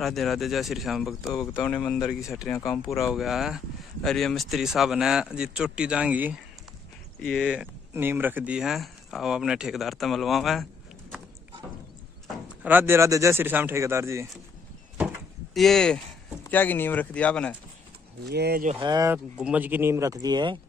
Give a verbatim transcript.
राधे राधे, जय श्री श्याम भक्तों। भक्तों ने मंदिर की सटरियाँ काम पूरा हो गया है और ये मिस्त्री साहब ने जी चोटी जाएंगी ये नीम रख दी है और अपने ठेकेदार तमलवा में। राधे राधे, जय श्री श्याम ठेकेदार जी। ये क्या की नीम रख दी आपने? ये जो है गुम्बज की नीम रख दी है।